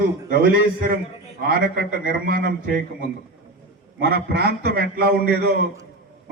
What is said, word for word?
ధవళేశ్వరం ఆనకట్ట నిర్మాణం చేయకముందు మన ప్రాంతం ఎట్లా ఉండేదో